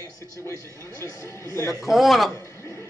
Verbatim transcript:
Situation. He just in the corner.